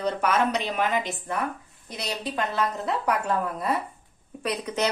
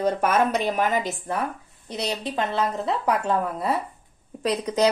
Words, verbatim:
ஒரு பாரம்பரியமான டிஷ் தான். இதை எப்படி பண்ணலாங்கிறத பார்க்கலாம் வாங்க. இப்போ இதுக்கு தேவை